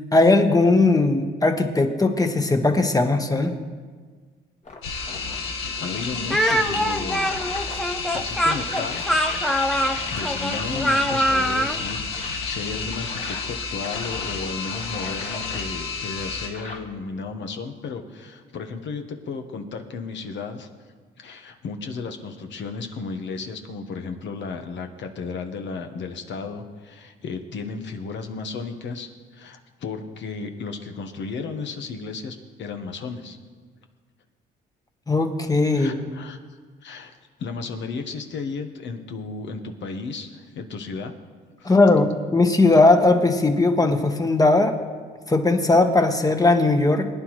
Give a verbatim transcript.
¿Hay algún arquitecto que se sepa que sea masón? Si hay algún arquitecto actual o, o al menos moderno que, que se haya denominado masón, pero por ejemplo yo te puedo contar que en mi ciudad muchas de las construcciones como iglesias, como por ejemplo la, la Catedral de la- del Estado, eh, tienen figuras masónicas porque los que construyeron esas iglesias eran masones. Ok. ¿La masonería existe ahí en, en tu, en tu país, en tu ciudad? Claro, mi ciudad al principio, cuando fue fundada, fue pensada para ser la New York